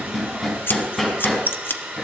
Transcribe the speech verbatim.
(no speech)